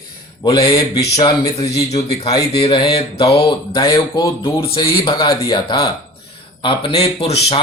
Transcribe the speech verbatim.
बोले हे विश्वामित्र जी जो दिखाई दे रहे हैं, दो दैव को दूर से ही भगा दिया था, अपने पुरुषार्थ